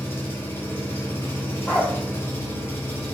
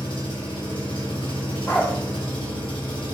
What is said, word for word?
(no speech)